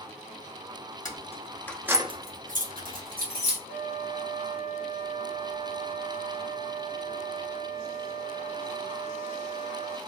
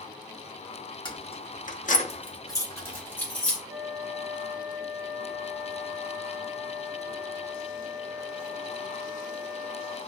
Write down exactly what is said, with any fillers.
(no speech)